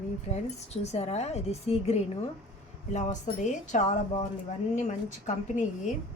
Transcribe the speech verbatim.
మీ friends చూసారా, ఇది sea green ఇలా వస్తుంది, చాలా బాగుంది. ఇవన్నీ మంచి కంపెనీ.